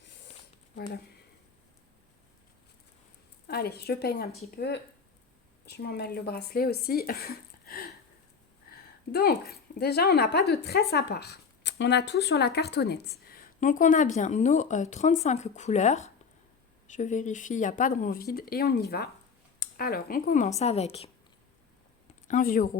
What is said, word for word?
Voilà. Allez, je peigne un petit peu. Je m'emmêle le bracelet aussi. Donc, déjà, on n'a pas de tresse à part. On a tout sur la cartonnette. Donc, on a bien nos euh, trente-cinq couleurs. Je vérifie, il n'y a pas de rond vide et on y va. Alors, on commence avec un vieux rose.